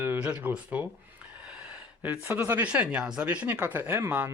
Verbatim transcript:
rzecz gustu. Co do zawieszenia. Zawieszenie K T E ma